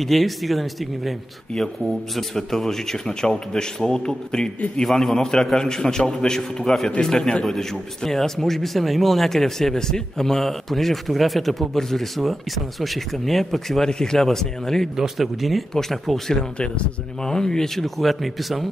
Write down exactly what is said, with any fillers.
Идеи стига да не стигне времето. И ако за света важи, че в началото беше словото, при Иван Иванов трябва да кажем, че в началото беше фотографията и след нея дойде живописта. Не, аз може би съм имал някъде в себе си, ама понеже фотографията по-бързо рисува и се насочих към нея, пък си варих и хляба с нея, нали? Доста години. Почнах по-усилено те да се занимавам и вече до когато ми е писано,